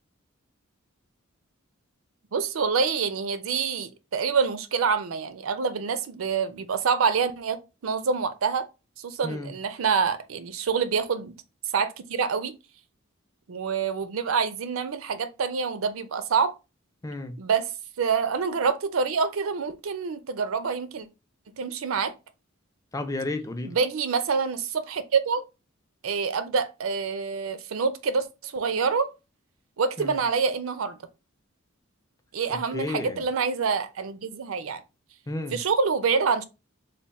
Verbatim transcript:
بص والله يعني هي دي تقريبا مشكلة عامة، يعني أغلب الناس ب- بيبقى صعب عليها إن هي تنظم وقتها، خصوصا امم. إن إحنا يعني الشغل بياخد ساعات كتيرة قوي، و- وبنبقى عايزين نعمل حاجات تانية وده بيبقى صعب. امم. بس آه، أنا جربت طريقة كده ممكن تجربها، يمكن تمشي معاك. طب يا ريت قولي لي. باجي مثلا الصبح كده، آه، أبدأ آه، في نوت كده صغيرة، واكتب أنا امم. عليا إيه النهاردة، إيه أهم الحاجات اوكي. اللي أنا عايزة أنجزها يعني، في امم. شغل وبعيد عن شغل.